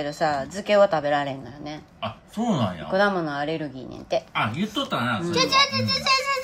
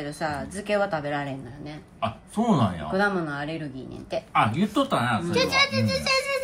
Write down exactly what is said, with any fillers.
けどさ、漬けは食べられんのよね。あ、そうなんや。果物アレルギーねんて。あ、言っとったな。それは。